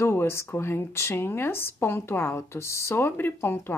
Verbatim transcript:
duas correntinhas, ponto alto sobre ponto